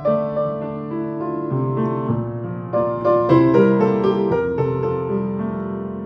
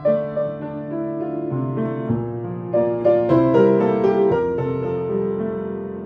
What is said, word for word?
(no speech)